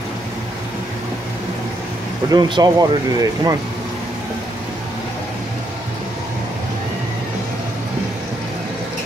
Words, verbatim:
We're doing saltwater today. Come on.